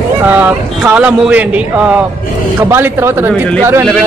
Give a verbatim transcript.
కాలా మూవీ అండి. కబాలి తర్వాత రంజిత్ గారు